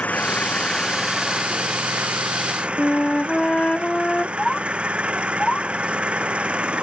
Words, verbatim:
(no speech)